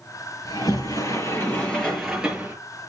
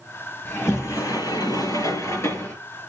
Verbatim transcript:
(no speech)